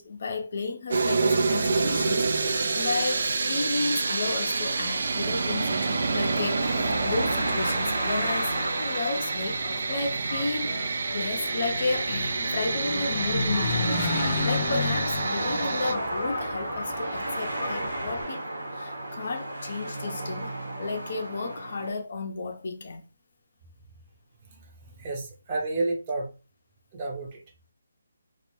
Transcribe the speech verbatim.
By playing us by responsibilities, while free games allow us to act without thinking like a both situations. When I something loves me, like feel less like a frightening the more dangerous. Like perhaps living in the both help us to accept that what we can't change this time, like a work harder on what we can. Yes, I really thought about it.